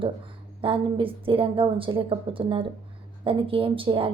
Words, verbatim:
దాన్ని స్థిరంగా ఉంచలేకపోతున్నారు. దానికి ఏం చేయాలి